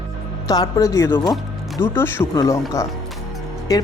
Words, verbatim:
তারপরে দিয়ে দেবো দুটো শুকনো লঙ্কা।